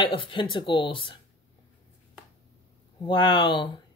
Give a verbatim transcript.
Knight of Pentacles. Wow.